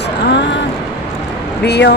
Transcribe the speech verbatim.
Ah, Rio